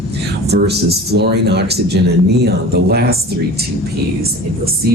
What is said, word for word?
versus fluorine, oxygen, and neon, the last three two Ps, and you'll see